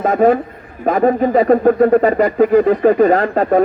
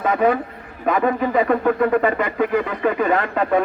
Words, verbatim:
বাঁধন বাঁধন কিন্তু এখন পর্যন্ত তার ব্যাট থেকে বেশ কয়েকটি রান তার